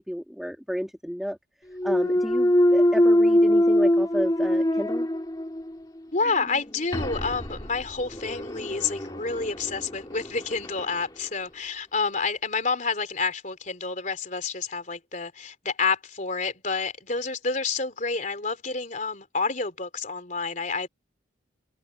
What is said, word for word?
we we're we're into the Nook. Um, do you e ever read anything, like, off of, uh, Kindle? Yeah, I do, um, my whole family is, like, really obsessed with with the Kindle app, so, um, I and my mom has, like, an actual Kindle, the rest of us just have, like, the the app for it, but those are those are so great, and I love getting, um, audiobooks online, I I